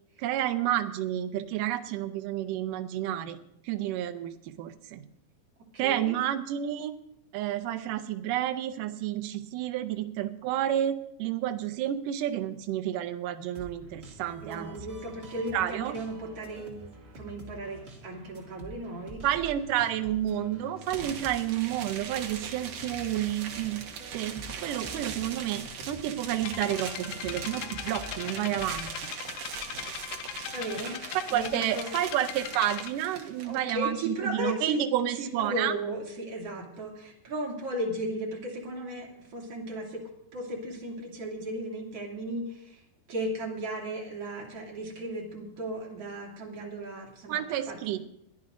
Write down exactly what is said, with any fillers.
Crea immagini, perché i ragazzi hanno bisogno di immaginare, più di noi adulti forse. Crea immagini, eh, fai frasi brevi, frasi incisive, diritte al cuore, linguaggio semplice, che non significa linguaggio non interessante, no, anzi. Giusto, perché vogliamo portare, come imparare anche vocaboli noi. Falli entrare in un mondo, falli entrare in un mondo, poi che sia più... Quello, quello secondo me, non ti focalizzare troppo su quello, sennò ti blocchi, non vai avanti. Fai qualche, fai qualche pagina, vai okay, avanti un pochino, vedi come suona. Provo, sì, esatto. Provo un po' a alleggerire, perché secondo me forse anche la forse è più semplice alleggerire nei termini che cambiare la, cioè riscrivere tutto da cambiando la... Quanto hai scritto?